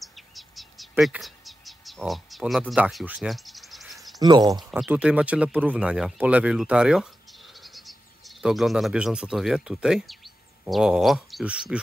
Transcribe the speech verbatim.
Pyk. O, ponad dach już, nie? No, a tutaj macie dla porównania. Po lewej Lutario. Kto ogląda na bieżąco, to wie. Tutaj. O, już, już